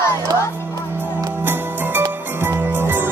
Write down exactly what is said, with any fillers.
Adiós.